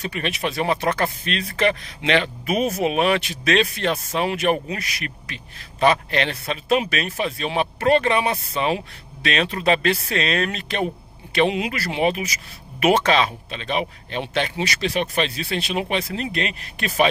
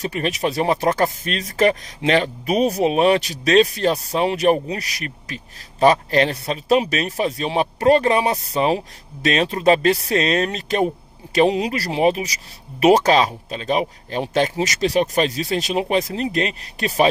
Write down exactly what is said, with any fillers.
simplesmente fazer uma troca física, né, do volante de fiação de algum chip, tá? É necessário também fazer uma programação dentro da B C M, que é o que é um dos módulos do carro, tá legal? É um técnico especial que faz isso, a gente não conhece ninguém que faz